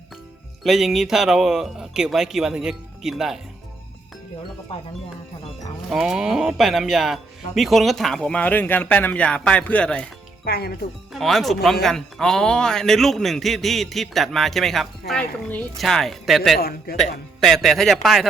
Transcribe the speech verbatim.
แล้วอย่างนี้ถ้าเราเก็บไว้กี่วันถึงจะกินได้เดี๋ยวเราก็ป้ายน้ำยาถ้าเราจะเอาอ๋อป้ายน้ำยามีคนก็ถามผมมาเรื่องการป้ายน้ำยาป้ายเพื่ออะไรป้ายให้มันสุกอ๋อให้สุกพร้อมกันอ๋อในลูกหนึ่งที่ที่ที่ตัดมาใช่ไหมครับป้ายตรงนี้ใช่แต่แต่แต่แต่แต่ถ้าจะป้ายถ้า